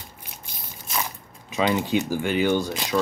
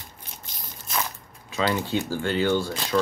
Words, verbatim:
trying to keep the videos as short